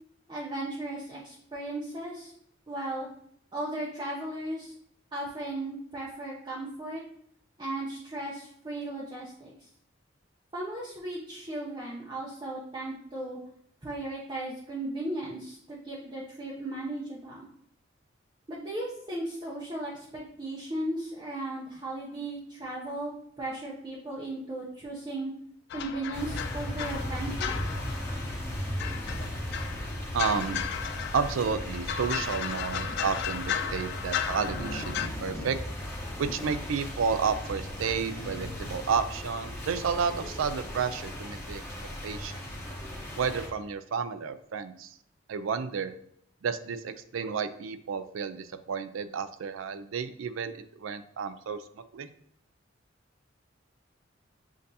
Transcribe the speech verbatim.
adventurous experiences, while older travelers often prefer comfort and stress-free logistics. Families with children also tend to prioritize convenience to keep the trip manageable. But do you think social expectations around holiday travel pressure people into choosing convenience over adventure? Um, Absolutely. Social norms often dictate that holiday should be perfect, which make people opt for safe, predictable options. There's a lot of subtle pressure to meet the expectation, whether from your family or friends. I wonder, does this explain why people feel disappointed after holiday, even it went um so smoothly?